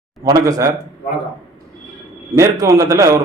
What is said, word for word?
வணக்கம் சார். வணக்கம். மேற்கு வங்கத்தில் ஒரு